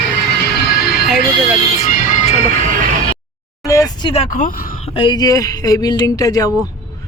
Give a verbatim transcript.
এই রোডে দাঁড়িয়েছি, চলো চলে এসছি। দেখো এই যে এই বিল্ডিংটা যাব,